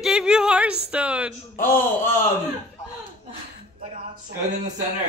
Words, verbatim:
Gave you Hearthstone. Oh, um. Gun in the center.